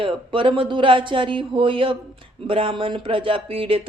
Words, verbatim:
परमदुराचारी होय, ब्राह्मण प्रजा पीडित